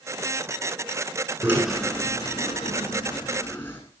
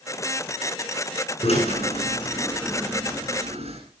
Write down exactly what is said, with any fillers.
(no speech)